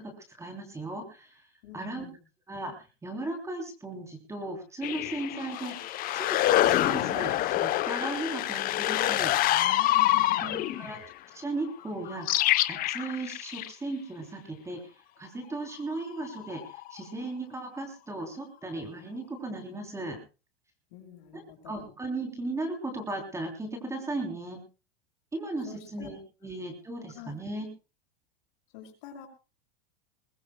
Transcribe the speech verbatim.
長く使えますよ。洗ううん。時は柔らかいスポンジと普通の洗剤ですぐさっぱりするソフト洗いがポイントです。それから直射日光や熱い食洗機は避けて、風通しのいい場所で自然に乾かすと反ったり割れにくくなります。うん、なる何かほど。他に気になることがあったら聞いてくださいね。今の説明っそしたら、てどうですかはい。ね。そしたら